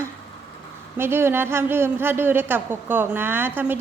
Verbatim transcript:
ไม่ดื้อนะถ้าดื้อถ้าดื้อได้กลับกกอกนะถ้าไม่